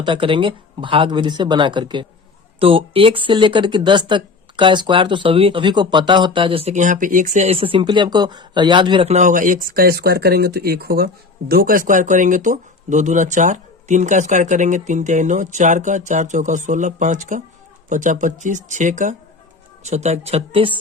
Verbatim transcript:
पता करेंगे भाग विधि से बना करके। तो एक से लेकर के दस तक का स्क्वायर तो सभी सभी को पता होता है। जैसे कि यहाँ पे एक से ऐसे सिंपली आपको याद भी रखना होगा, एक का स्क्वायर करेंगे तो एक होगा, दो का स्क्वायर करेंगे तो दो दूना चार, तीन का स्क्वायर करेंगे तीन तिहाई नौ, चार का चार चौका सोलह, पांच का पचास पच्चीस, छह का छता छत्तीस,